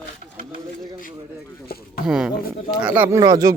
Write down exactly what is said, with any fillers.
হুম আর আপনারা যোগ